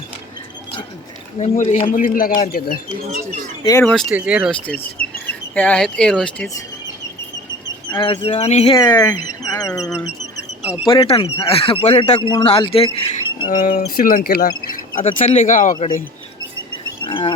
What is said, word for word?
मुली ह्या मुलींना काय म्हणतात, एअर होस्टेज एअर होस्टेज हे आहेत एअर होस्टेज. आणि हे पर्यटन पर्यटक म्हणून आले ते श्रीलंकेला, आता चालले गावाकडे.